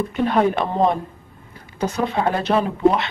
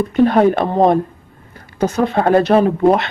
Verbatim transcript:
كل هاي الأموال تصرفها على جانب واحد